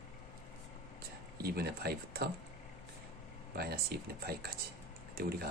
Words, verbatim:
자, 이분의 파이부터 마이너스 이분의 파이까지. 근데 우리가